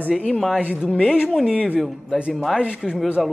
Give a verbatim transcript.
fazer imagem do mesmo nível das imagens que os meus alunos